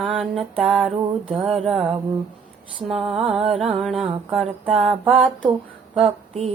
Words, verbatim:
જ્ઞાન તારું ધરાવું સ્મરણ કરતા ભાતું ભક્તિ